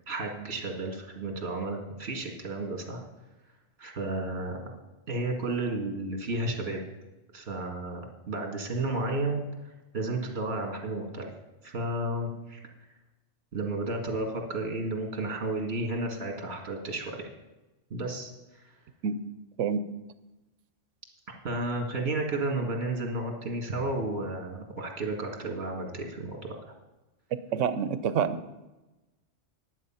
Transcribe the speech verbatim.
حد شغال في خدمة العملاء، مفيش الكلام ده صح. فهي كل اللي فيها شباب، فبعد سن معين لازم تدور على حاجة مختلفة. فلما بدأت بقى أفكر إيه اللي ممكن أحاول ليه هنا، ساعتها حضرت شوية بس. فهمت. فخلينا كده نبقى ننزل نقعد تاني سوا و- وأحكي لك أكتر بقى عملت إيه في الموضوع ده. اتفقنا اتفقنا.